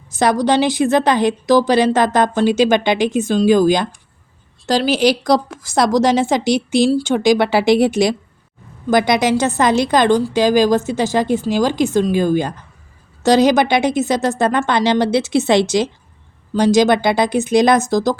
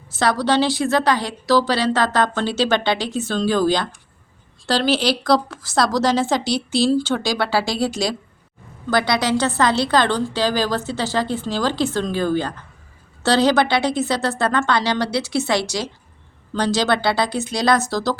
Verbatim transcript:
साबुदाणे शिजत आहेत तोपर्यंत आता आपण इथे बटाटे किसून घेऊया। तर मी एक कप साबुदाण्यासाठी तीन छोटे बटाटे घेतले। बटाट्यांच्या साली काढून त्या व्यवस्थित अशा किसणीवर किसून घेऊया। तर हे बटाटे किसत असताना पाण्यामध्येच किसायचे, म्हणजे बटाटा किसलेला असतो तो